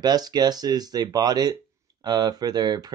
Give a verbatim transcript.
best guess is they bought it uh, for their